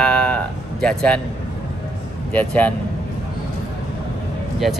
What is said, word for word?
jajan jajan jajan